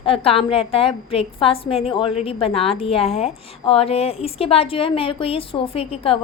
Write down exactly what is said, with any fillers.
काम रहता है। ब्रेकफास्ट मैंने ऑलरेडी बना दिया है और इसके बाद जो है मेरे को ये सोफ़े के कवर